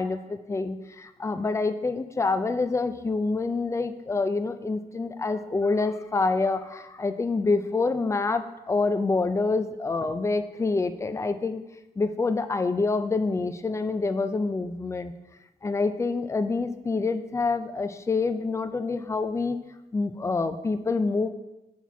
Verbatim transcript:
kind of a thing. Uh, but I think travel is a human, like, uh, you know, instinct as old as fire. I think before map or borders uh, were created, I think before the idea of the nation, I mean, there was a movement. And I think uh, these periods have uh, shaped not only how we mm, uh, people move